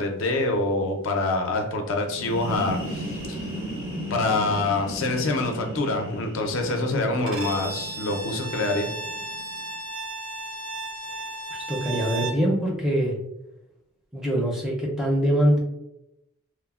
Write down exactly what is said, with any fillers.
tres D o para exportar archivos a, para C N C de manufactura. Entonces eso sería como lo más, los usos que le daría. Pues tocaría ver bien porque yo no sé qué tan demanda